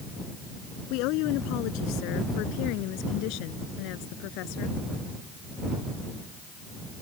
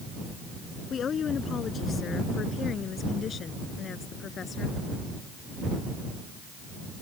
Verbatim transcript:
We owe you an apology, sir, for appearing in this condition, announced the professor.